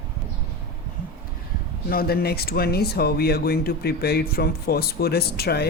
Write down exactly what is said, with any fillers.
Now the next one is how we are going to prepare it from phosphorus trial.